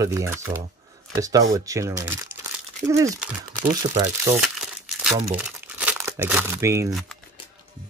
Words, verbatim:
for the end. So let's start with Chilling Reign. Look at this booster pack, so crumble, like it's being